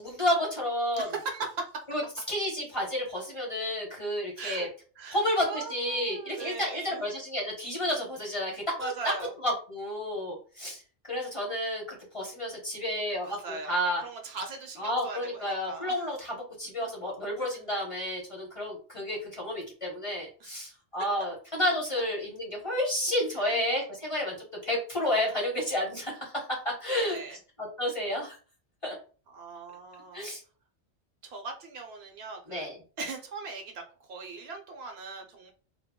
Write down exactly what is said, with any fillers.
운동한 것처럼 이거 스키니지 바지를 벗으면은 그 이렇게 허물 벗듯이 이렇게 네. 일단 일자로 벌어지는 게 아니라 뒤집어져서 벗어지잖아요. 그게 딱 딱 붙고 같고. 그래서 저는 그렇게 벗으면서 집에 와서 다 그런 거 자세도 신경 써야 되고. 아 그러니까요. 훌렁훌렁 다 벗고 집에 와서 널브러진 다음에 저는 그런 그게 그 경험이 있기 때문에 아 편한 옷을 입는 게 훨씬 저의 그 생활의 만족도 백 퍼센트에 반영되지 않나. 네. 어떠세요? 아, 저 같은 경우는요. 그 네. 처음에 아기 낳고 거의 일 년 동안은 정,